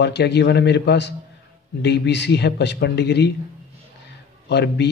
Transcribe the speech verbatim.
और क्या गिवन है मेरे पास, डी बी सी है पचपन डिग्री और बी